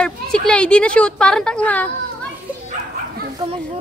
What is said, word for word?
Si Clay, di na shoot. Parang tanga.